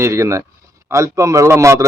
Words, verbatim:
ഇരിക്കുന്നത്. അല്പം വെള്ളം മാത്രമേ